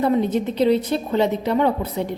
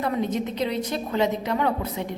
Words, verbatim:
আমার নিজের দিকে রয়েছে, খোলা দিকটা আমার অপর সাইডে।